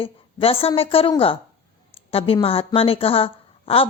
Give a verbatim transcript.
वैसा मैं करूँगा। तभी महात्मा ने कहा, आप